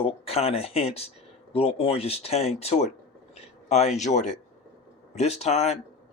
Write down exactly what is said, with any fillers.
kind of hints, little orangish tang to it. I enjoyed it. This time,